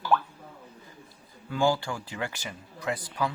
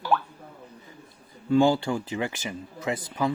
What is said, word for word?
Multiple direction, press pump.